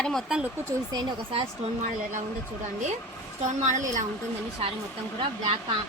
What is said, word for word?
మొత్తం లుక్ చూసేయండి ఒకసారి. స్టోన్ మోడల్ ఎలా ఉందో చూడండి. స్టోన్ మోడల్ ఇలా ఉంటుందండి శారీ మొత్తం కూడా. బ్లాక్